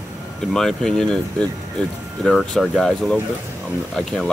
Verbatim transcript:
In my opinion, it, it, it, it irks our guys a little bit. I'm, I can't lie.